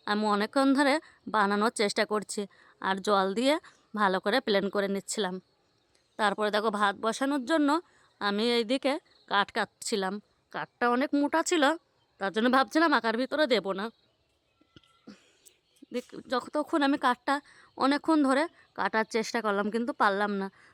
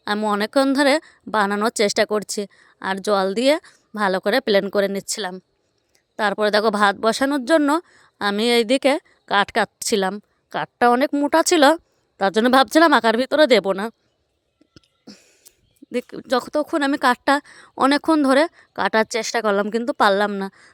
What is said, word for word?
আমি অনেকক্ষণ ধরে বানানোর চেষ্টা করছি আর জল দিয়ে ভালো করে প্লেন করে নিচ্ছিলাম। তারপরে দেখো ভাত বসানোর জন্য আমি এইদিকে কাঠ কাটছিলাম। কাঠটা অনেক মোটা ছিল, তার জন্য ভাবছিলাম আকার ভিতরে দেবো না। যতক্ষণ আমি কাঠটা অনেকক্ষণ ধরে কাটার চেষ্টা করলাম কিন্তু পারলাম না।